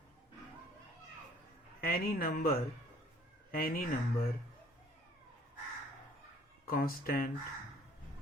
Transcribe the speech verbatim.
any number, any number, constant,